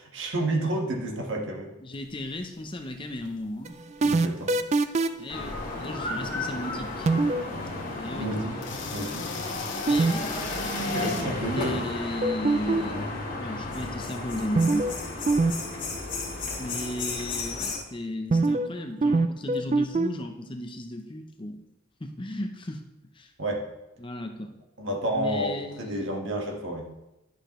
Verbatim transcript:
Je oublie trop que t'étais staff à Camé. J'ai été responsable à Camé un moment. Hein. Attends. Et là, je suis responsable antique. Et oui. Et... Non, je vais être staff Golden. Mais c'était incroyable. J'ai rencontré des gens de fous, j'ai rencontré des fils de pute. Bon. Ouais. Voilà quoi. On n'a pas rencontré Mais... des gens bien à chaque fois.